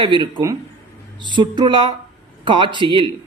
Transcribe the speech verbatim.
விருக்கும் சுற்றுலா காட்சியில்